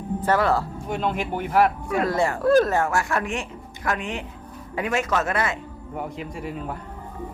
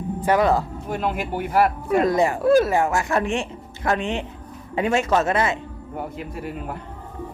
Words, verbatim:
แซ่บเหรอเว้ยน้องเฮ็ดบุยพลาดอุ่นแล้วอุ่นแล้วมาคราวนี้คราวนี้อันนี้ไว้ก่อนก็ได้เราเอาเค็มเสร็จหนึ่งวะ